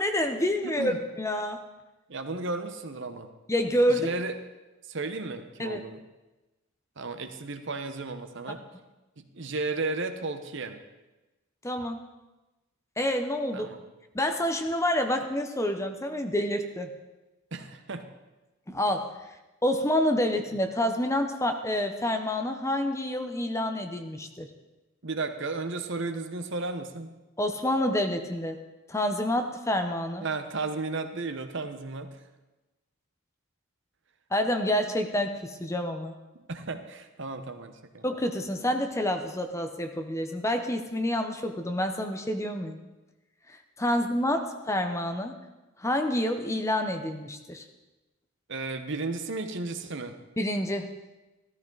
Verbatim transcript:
Ne de bilmiyorum ya. Ya bunu görmüşsündür ama. Ya gördüm. J... Söyleyeyim mi? Kim evet. Olduğunu? Tamam, eksi bir puan yazıyorum ama sana. J R R Tolkien. Tamam. Ee ne oldu? Tamam. Ben sana şimdi var ya bak ne soracağım. Sen beni delirttin. Al. Osmanlı Devleti'nde tazminat fermanı hangi yıl ilan edilmiştir? Bir dakika. Önce soruyu düzgün sorar mısın? Osmanlı Devleti'nde Tanzimat fermanı. Ha, tazminat değil o, tanzimat. Erdem gerçekten küseceğim ama. Tamam tamam hadi şaka. Çok kötüsün. Sen de telaffuz hatası yapabilirsin. Belki ismini yanlış okudum. Ben sana bir şey diyor muyum? Tanzimat fermanı hangi yıl ilan edilmiştir? Ee, birincisi mi ikincisi mi? Birinci.